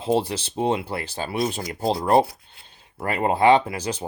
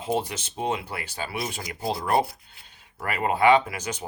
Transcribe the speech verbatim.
holds this spool in place that moves when you pull the rope. Right, what'll happen is this will